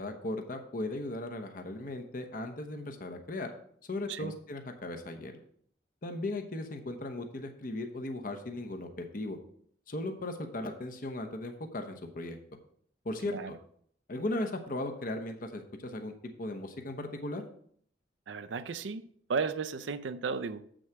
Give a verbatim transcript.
Cada corta puede ayudar a relajar el mente antes de empezar a crear, sobre todo Sí. si tienes la cabeza llena. También hay quienes encuentran útil escribir o dibujar sin ningún objetivo, solo para soltar la tensión antes de enfocarse en su proyecto. Por cierto, Claro. ¿alguna vez has probado crear mientras escuchas algún tipo de música en particular? La verdad que sí. Varias veces he intentado dibujar